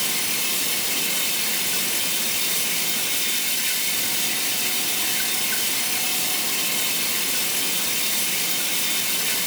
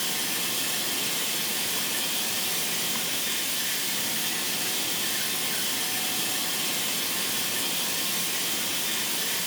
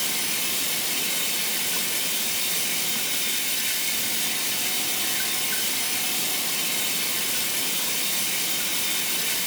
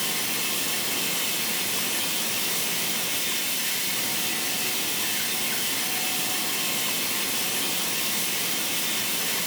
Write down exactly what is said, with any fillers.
(no speech)